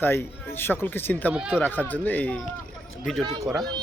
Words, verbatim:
তাই সকলকে চিন্তামুক্ত রাখার জন্য এই ভিডিওটি করা।